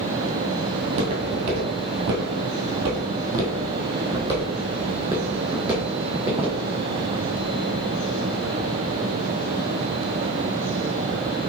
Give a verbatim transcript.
(no speech)